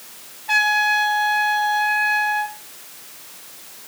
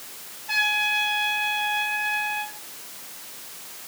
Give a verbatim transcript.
(no speech)